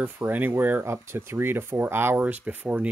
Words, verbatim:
for anywhere up to three to four hours before needing